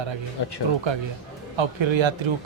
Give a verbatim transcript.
आ गया, अच्छा। रोका गया और फिर यात्रियों